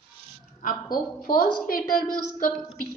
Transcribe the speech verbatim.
आपको first letter में उसका